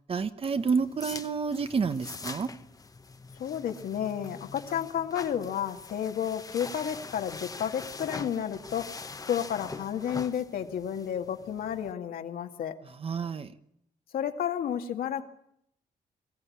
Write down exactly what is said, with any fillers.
だいたいどのくらいの時期なんですか？そうですね。赤ちゃんカンガルーは生後きゅうかげつからじゅっかげつくらいになると、袋から完全に出て自分で動き回るようになります。はい。それからもしばらく